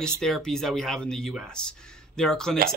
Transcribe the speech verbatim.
therapies that we have in the U S. There are clinics